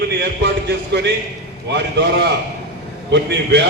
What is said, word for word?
ఏర్పాటు చేసుకొని వారి ద్వారా కొన్ని